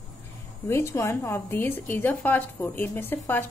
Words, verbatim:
which one of these is a fast food, इनमें से fast